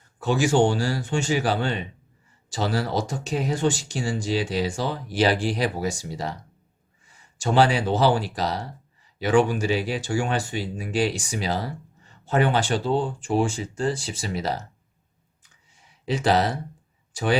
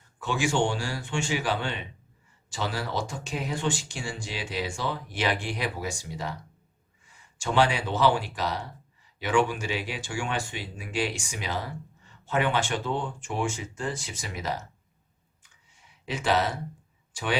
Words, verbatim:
거기서 오는 손실감을 저는 어떻게 해소시키는지에 대해서 이야기해 보겠습니다. 저만의 노하우니까 여러분들에게 적용할 수 있는 게 있으면 활용하셔도 좋으실 듯 싶습니다. 일단 저의